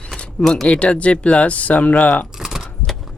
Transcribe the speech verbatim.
এবং এটার যে প্লাস আমরা